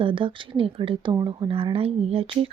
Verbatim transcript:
दक्षिणेकडे तोंड होणार नाही याची